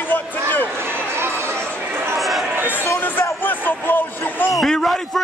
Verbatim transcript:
What to do. As soon as that whistle blows, you move. Be ready for